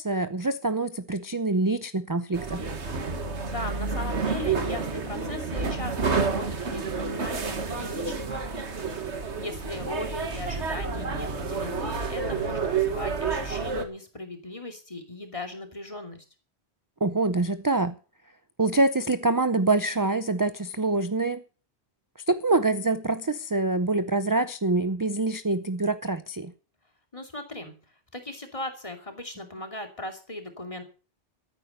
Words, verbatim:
Э, уже становится причиной личных конфликтов. Да, на самом деле ясные процессы часто приводят к недопониманию личных конфликтов. Если логики и ожиданий нет единоты, это может вызывать ощущение несправедливости и даже напряженность. Ого, даже так. Получается, если команда большая, задачи сложные, что помогает сделать процессы более прозрачными, без лишней этой бюрократии? Ну смотри, в таких ситуациях обычно помогают простые документы